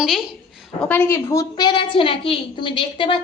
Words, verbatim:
ওখানে কি ভূত পেয়ে আছে নাকি? তুমি দেখতে পাচ্ছ?